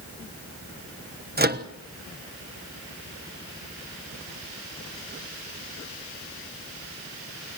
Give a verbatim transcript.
(no speech)